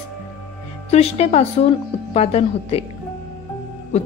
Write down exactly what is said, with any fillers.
तृष्णेपासून उत्पादन होते.